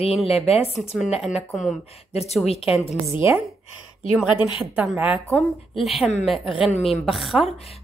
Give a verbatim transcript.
لاباس، نتمنى انكم درتوا ويكاند مزيان. اليوم غادي نحضر معاكم اللحم غنمي مبخر.